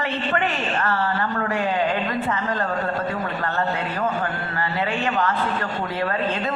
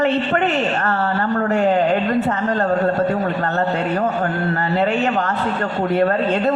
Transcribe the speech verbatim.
இப்படி நம்மளுடைய Edwin Samuel அவர்களை பற்றி உங்களுக்கு நல்லா தெரியும். நிறைய வாசிக்கக்கூடியவர். எது